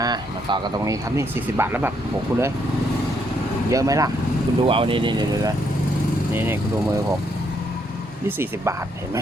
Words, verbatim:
อ่ะมาต่อกันตรงนี้ครับนี่สี่สิบบาทแล้วแบบโหคุณเลยเยอะไหมล่ะคุณดูเอานี่นี่นี่เลยนี่นี่คุณดูมือผมนี่สี่สิบบาทเห็นไหม